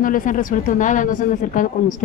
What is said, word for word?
No les han resuelto nada, no se han acercado con usted.